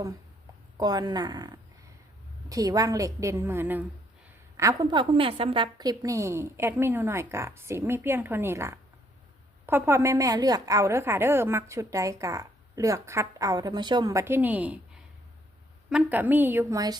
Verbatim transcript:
ก่อนหน้าที่วางเหล็กเด่นมือหนึ่งเอาคุณพ่อคุณแม่สำหรับคลิปนี้แอดมินหน่อยกะสิมีเพียงเท่านี้ละพ่อพ่อแม่แม่เลือกเอาเด้อค่ะเด้อมักชุดใดกะเลือกคัดเอาท่านผู้ชมบัดที่นี่มันก็มีอยู่หวย